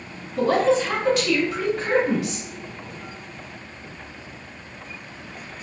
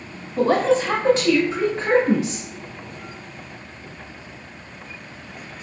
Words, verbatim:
But what has happened to your pretty curtains?